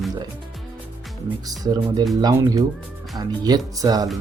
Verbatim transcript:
जाईल. मिक्सरमध्ये लावून घेऊ आणि हेच चालू